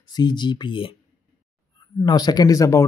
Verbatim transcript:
C G P A. Now second is about